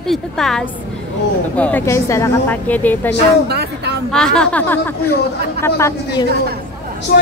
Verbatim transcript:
Yung taas. Dito guys, nakapakya dito niya. Nakapakya.